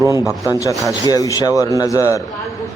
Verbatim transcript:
भक्तांच्या खासगी आयुष्यावर नजर.